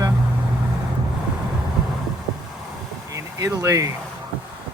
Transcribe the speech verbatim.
in Italy.